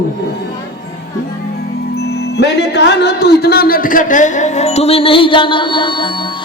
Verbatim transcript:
मैंने कहा ना तू इतना नटखट है, तुम्हें नहीं जाना।